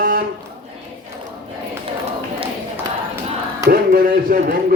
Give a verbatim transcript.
ஓம் Ganesha ஓம்